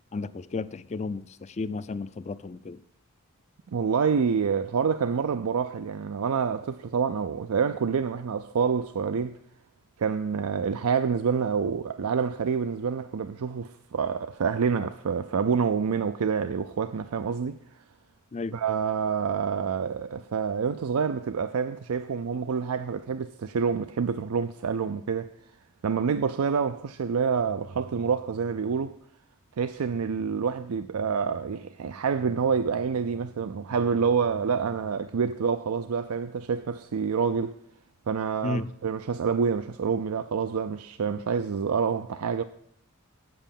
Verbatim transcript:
عندك مشكله بتحكي لهم وتستشير مثلا من خبراتهم وكده؟ والله الحوار ده كان مر بمراحل. يعني لو انا طفل طبعا، او تقريبا كلنا واحنا اطفال صغيرين، كان آه، الحياه بالنسبه لنا او العالم الخارجي بالنسبه لنا كنا بنشوفه في آه، في اهلنا، في في ابونا وامنا وكده يعني، واخواتنا. فاهم قصدي؟ ف ايوه. ف وانت صغير بتبقى فاهم، انت شايفهم هم كل حاجه، فبتحب تستشيرهم، بتحب تروح لهم تسالهم وكده. لما بنكبر شويه بقى ونخش اللي هي مرحله المراهقه زي ما بيقولوا، تحس ان الواحد بيبقى يح- حابب ان هو يبقى عيلة دي مثلا، وحابب اللي هو لا انا كبرت بقى وخلاص بقى، فاهم؟ انت شايف نفسي راجل، فانا مش امم. مش هسأل ابويا، مش هسأل امي، لا خلاص بقى، مش مش عايز ارائهم في حاجة.